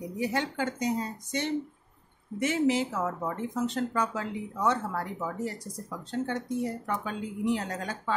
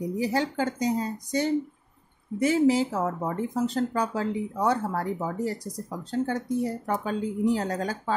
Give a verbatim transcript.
के लिए हेल्प करते हैं। Same they make our body function properly, और हमारी बॉडी अच्छे से फंक्शन करती है प्रॉपरली इन्हीं अलग अलग पार्ट